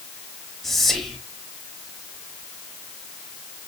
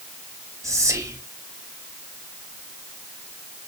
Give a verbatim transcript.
C.